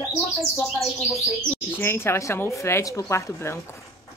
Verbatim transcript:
uma pessoa para ir com você. Gente, ela chamou o Fred pro quarto branco.